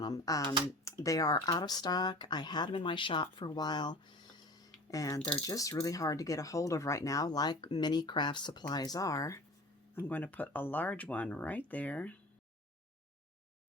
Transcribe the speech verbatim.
Um, they are out of stock. I had them in my shop for a while, and they're just really hard to get a hold of right now, like many craft supplies are. I'm going to put a large one right there.